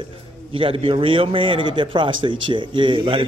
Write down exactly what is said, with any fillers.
You got to be a real man to get that prostate check. Yeah,